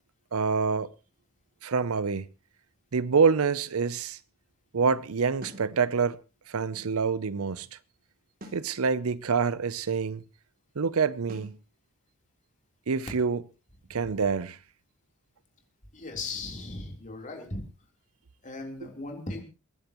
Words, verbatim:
uh, from away. The boldness is what young spectacular fans love the most. It's like the car is saying, "Look at me if you can dare." Yes, you're right. And one thing